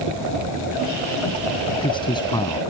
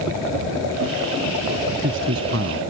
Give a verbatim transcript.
Pistis plow.